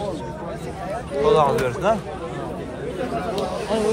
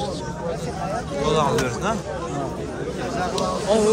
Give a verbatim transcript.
Dolar alıyoruz, ne?